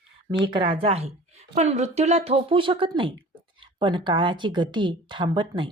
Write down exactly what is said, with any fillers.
मी एक राजा आहे, पण मृत्यूला थोपवू शकत नाही. पण काळाची गती थांबत नाही.